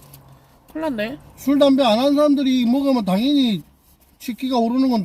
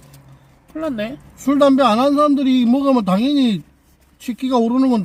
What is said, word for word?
큰일 났네. 술 담배 안 하는 사람들이 먹으면 당연히 식기가 오르는 건